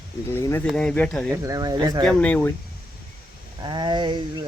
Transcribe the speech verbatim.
એટલે એ નથી અહીં બેઠા છે એટલે કેમ નહીં હોય?